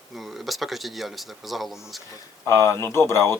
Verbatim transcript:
ну, безпека життєдіяльності, так загалом можна сказати. А, ну добре, а от